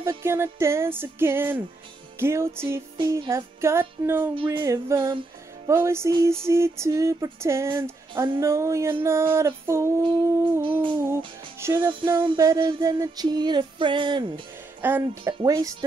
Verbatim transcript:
Never gonna dance again. Guilty feet have got no rhythm. Oh, it's easy to pretend. I know you're not a fool. Should have known better than to cheat a friend and waste